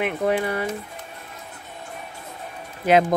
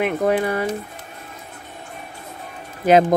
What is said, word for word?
going on. Yeah,